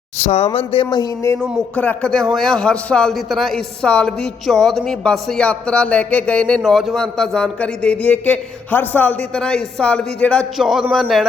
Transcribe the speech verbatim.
ਸਾਵਣ ਦੇ ਮਹੀਨੇ ਨੂੰ ਮੁੱਖ ਰੱਖਦੇ ਹੋਇਆ ਹਰ ਸਾਲ ਦੀ ਤਰ੍ਹਾਂ ਇਸ ਸਾਲ ਵੀ ਚੌਦਵੀਂ ਬੱਸ ਯਾਤਰਾ ਲੈ ਕੇ ਗਏ ਨੇ ਨੌਜਵਾਨ। ਤਾਂ ਜਾਣਕਾਰੀ ਦੇ ਦਈਏ ਕਿ ਹਰ ਸਾਲ ਦੀ ਤਰ੍ਹਾਂ ਇਸ ਸਾਲ ਵੀ ਜਿਹੜਾ ਚੌਦਵਾਂ ਨੈਣਾ